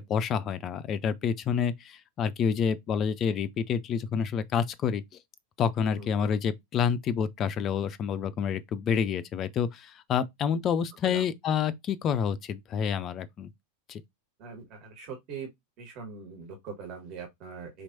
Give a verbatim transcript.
বসা হয় না। এটার পেছনে আরকি ওই যে বলা যায় যে রিপিটেডলি যখন আসলে কাজ করি, তখন আরকি হুম। আমার ওই যে ক্লান্তিবোধটা আসলে ও সম্ভব রকমের একটু বেড়ে গিয়েছে ভাই। তো আ এমন তো অবস্থায় আচ্ছা। আ কি করা উচিত ভাই আমার এখন? জি। আ আ সত্যি ভীষণ দুঃখ পেলাম যে আপনার এই